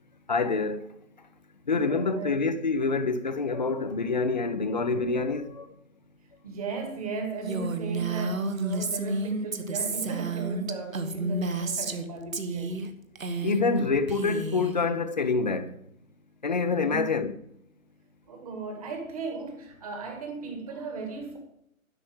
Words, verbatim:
Hi there. Do you remember previously we were discussing about biryani and Bengali biryanis? You're now listening to the sound of Master D Even and reputed food B. joints are selling that. Can you even imagine?